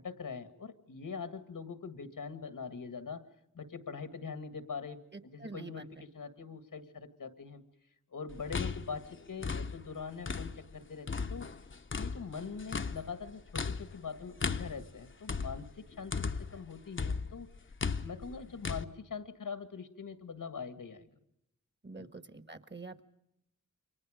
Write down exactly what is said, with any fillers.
भटक रहे हैं और ये आदत लोगों को बेचैन बना रही है ज़्यादा। बच्चे पढ़ाई पे ध्यान नहीं दे पा रहे, जैसे स्थिर कोई भी नहीं बन रहे। नोटिफ़िकेशन आती है वो उस साइड सरक जाते हैं और बड़े लोग बातचीत के जो दौरान है फ़ोन चेक करते रहते हैं। तो ये जो मन में लगातार जो छोटी-छोटी बातों में उलझा रहता है, तो मानसिक शांति इससे कम होती ही है। तो मैं कहूँगा जब मानसिक शांति खराब है तो रिश्ते में तो बदलाव आएगा ही आएगा। बिल्कुल सही बात कही आप